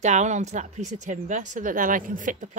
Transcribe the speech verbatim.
down onto that piece of timber so that then I can fit the